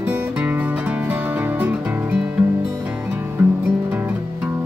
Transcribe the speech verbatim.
(no speech)